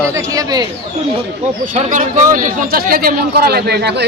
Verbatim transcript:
সরকার পঞ্চাশ কেজি মন করা লাগবে